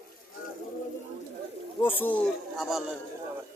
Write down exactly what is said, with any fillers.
প্রচুর আবার